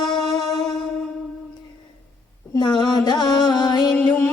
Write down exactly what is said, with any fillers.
നാദാ എന്നും